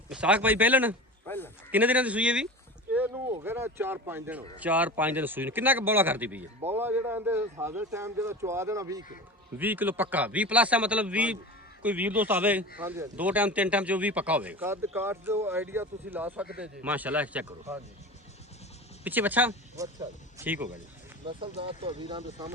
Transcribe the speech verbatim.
ਵਿਸਾਖ ਭਾਈ ਪਹਿਲਣ ਪਹਿਲਣ ਕਿੰਨੇ ਦਿਨਾਂ ਦੀ ਸੂਈ ਹੈ ਵੀ ਇਹਨੂੰ ਹੋ ਗਿਆ ਨਾ ਚਾਰ ਪੰਜ ਦਿਨ ਹੋ ਗਏ ਚਾਰ ਪੰਜ ਦਿਨ ਸੂਈ ਕਿੰਨਾ ਕੁ ਬੌਲਾ ਕਰਦੀ ਪਈ ਹੈ ਬੌਲਾ ਜਿਹੜਾ ਇਹਦੇ ਹਾਜ਼ਰ ਟਾਈਮ ਜਿਹੜਾ ਚਵਾ ਦੇਣਾ ਵੀਹ ਕਿਲੋ ਵੀਹ ਕਿਲੋ ਪੱਕਾ ਵੀਹ ਪਲੱਸ ਹੈ ਮਤਲਬ ਵੀਹ ਕੋਈ ਵੀਰ ਦੋਸਤ ਆਵੇ ਹਾਂਜੀ ਦੋ ਟਾਈਮ ਤਿੰਨ ਟਾਈਮ ਚ ਵੀ ਪੱਕਾ ਹੋਵੇਗਾ ਕੱਦ ਕਾਟ ਜੋ ਆਈਡੀਆ ਤੁਸੀਂ ਲਾ ਸਕਦੇ ਜੀ ਮਾਸ਼ਾਅੱਲਾ ਚੈੱਕ ਕਰੋ ਹਾਂਜੀ ਪਿੱਛੇ ਬੱਚਾ ਬੱਚਾ ਠੀਕ ਹੋਗਾ ਜੀ ਨਸਲਦਾਰ ਤੋਂ ਵੀਰਾਂ ਦੇ ਸਾਹਮਣੇ